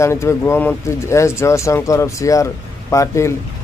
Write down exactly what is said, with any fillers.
गृहमंत्री एस जयशंकर और C R Patil